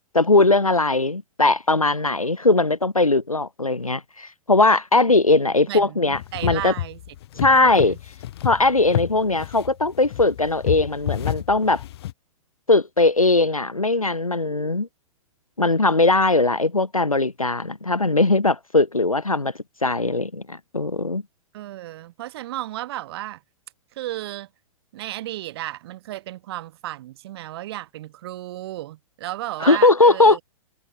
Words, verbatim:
จะพูดเรื่องอะไรแตะประมาณไหนคือมันไม่ต้องไปลึกหรอกอะไรเงี้ยเพราะว่า at the end ไอ้พวกเนี้ยมันก็ใช่พอ at the end ไอ้พวกเนี้ยเขาก็ต้องไปฝึกกันเอาเองมันเหมือนมันต้องแบบฝึกไปเองอ่ะไม่งั้นมันมันทำไม่ได้อยู่ละไอ้พวกการบริการอ่ะถ้ามันไม่ได้แบบฝึกหรือว่าทำมาจากใจอะไรเงี้ยเออเออเพราะฉันมองว่าแบบว่าคือในอดีตอ่ะมันเคยเป็นความฝันใช่ไหมว่าอยากเป็นครูแล้วแบบว่า